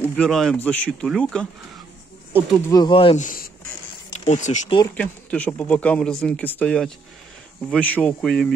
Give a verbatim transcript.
Убираємо защиту люка, отодвигаємо оці шторки, ті, що по бокам резинки стоять, вищовкуємо